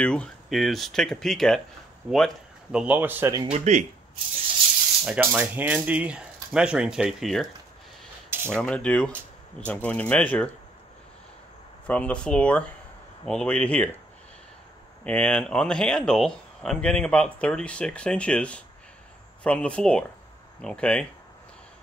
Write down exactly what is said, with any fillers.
do is take a peek at what the lowest setting would be. I got my handy measuring tape here. What I'm going to do is I'm going to measure from the floor all the way to here. And on the handle, I'm getting about thirty-six inches from the floor. Okay?